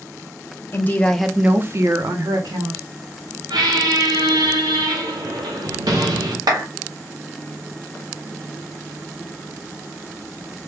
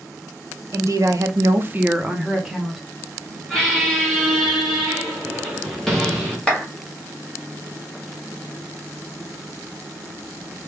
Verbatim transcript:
Indeed, I had no fear on her account.